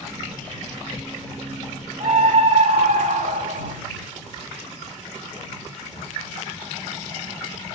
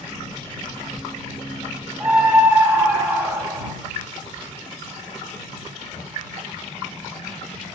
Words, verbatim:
(no speech)